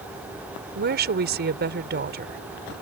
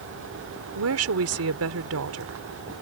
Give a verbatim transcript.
Where shall we see a better daughter?